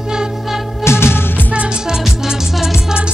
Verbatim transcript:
(no speech)